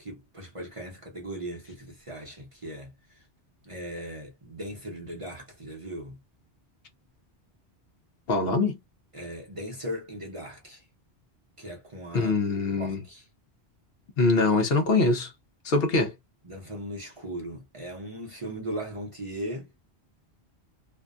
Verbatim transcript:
que pode cair nessa categoria, não sei se você acha, que é, é Dancer in the Dark, você já viu? Qual o nome? É Dancer in the Dark, que é com a Hum, Orc, não, esse eu não conheço. Sobre o quê? Dançando no Escuro. É um filme do Lars von Trier,